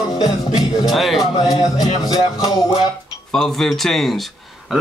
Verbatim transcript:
Hey. four fifteens.